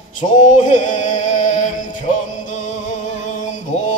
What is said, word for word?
조행 평등